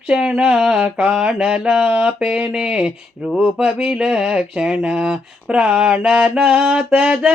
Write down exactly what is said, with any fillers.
ಕ್ಷಣ ಕಾಣಲಾಪೆನೆ ರೂಪ ವಿಲಕ್ಷಣ ಪ್ರಾಣನಾಥ